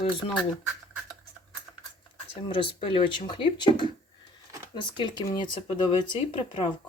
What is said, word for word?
знову цим розпилювачем хлібчик. Наскільки мені це подобається, і приправку.